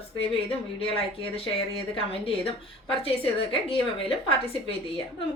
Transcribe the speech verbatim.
Subscribe ചെയ്തും video like ചെയ്ത് share ചെയ്ത് കമൻറ്റ് ചെയ്തും പർച്ചേസ് ചെയ്തൊക്കെ ഗീവ് അവേയിലും പാർട്ടിസിപ്പേറ്റ് ചെയ്യുക.